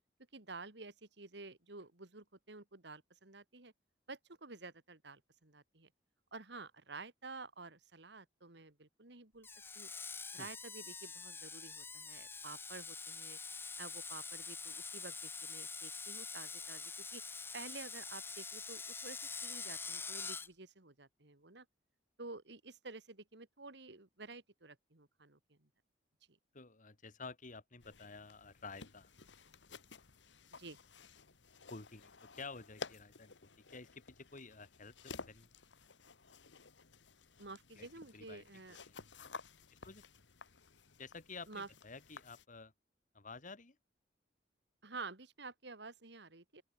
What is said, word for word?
क्योंकि दाल भी ऐसी चीज़ है जो बुज़ुर्ग होते हैं उनको दाल पसंद आती है, बच्चों को भी ज़्यादातर दाल पसंद आती है। और हाँ, रायता और सलाद तो मैं बिल्कुल नहीं भूल सकती हूँ। रायता भी देखिए बहुत ज़रूरी होता है, पापड़ होते हैं अ, वो पापड़ भी तो उसी वक़्त देखिए मैं सेंकती हूँ ताज़े-ताज़े क्योंकि पहले अगर आप सेंक लो तो वो थोड़े-से फूल जाते हैं, थोड़े लिजबीजे से हो जाते हैं वो ना। तो इ इस तरह से देखिए मैं थोड़ी वैरायटी तो रखती हूँ खानों के अंदर। जी। तो अ, जैसा कि आपने बताया अ, रायता जी। फूलती नहीं, तो क्या वजह है कि रायता नहीं फूलती? क्या इसके पीछे कोई अ, हेल्थ बेन माफ़ कीजिएगा एंटी मुझे प्रीबायोटिक अ, होते हैं, इस वजह से? जैसा कि आपने माफ़ बताया कि आप आवाज़ आ रही है? हाँ, बीच में आपकी आवाज़ नहीं आ रही थी।